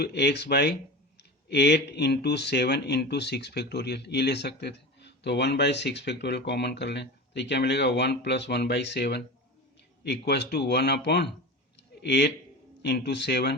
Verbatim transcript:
x by eight into seven into six factorial ये ले सकते थे, तो one by six factorial common कर लें तो ये क्या मिलेगा, one plus one by seven equals to one upon eight into seven